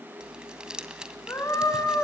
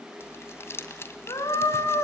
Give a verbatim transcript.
(no speech)